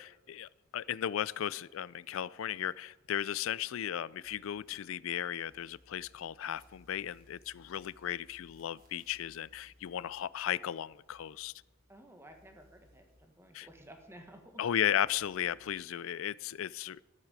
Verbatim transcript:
Yeah, uh, in the West Coast, um, in California here, there's essentially, um, if you go to the Bay Area, there's a place called Half Moon Bay, and it's really great if you love beaches and you want to h- hike along the coast. Oh, I've never heard of it, but I'm going to look it up now. Oh yeah, absolutely. Yeah, please do. It, it's it's